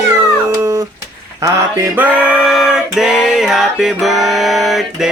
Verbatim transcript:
Happy birthday, happy birthday.